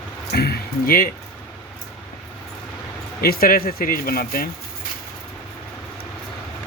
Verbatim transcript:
ये इस तरह से सीरीज बनाते हैं।